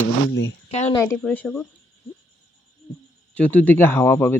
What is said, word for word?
বুঝলি কেন নাইটি পরে শোবো? চতুর্দিকে হাওয়া পাবে।